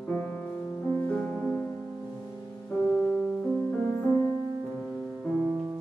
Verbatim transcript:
(no speech)